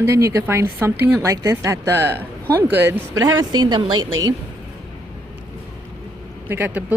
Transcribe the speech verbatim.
And then you can find something like this at the Home Goods, but I haven't seen them lately. They got the blue